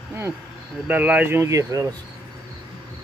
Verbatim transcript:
Hmm, there's about a lot you gonna get, fellas.